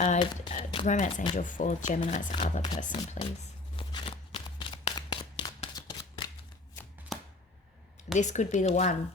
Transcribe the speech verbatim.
Uh, romance angel for Gemini's other person, please. This could be the one.